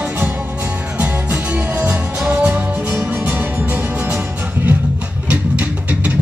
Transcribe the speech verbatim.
(no speech)